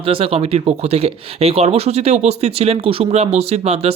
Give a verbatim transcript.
মাদ্রাসা কমিটির পক্ষ থেকে। এই কর্মসূচিতে উপস্থিত ছিলেন কুসুমগ্রাম মসজিদ মাদ্রাসা